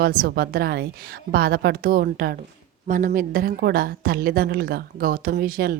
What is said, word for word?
వాళ్ళ సుభద్ర అని బాధపడుతూ ఉంటాడు. మనమిద్దరం కూడా తల్లిదండ్రులుగా గౌతమ్ విషయంలో